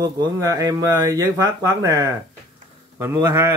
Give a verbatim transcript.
Của em Giấy Phát bán nè, mình mua hai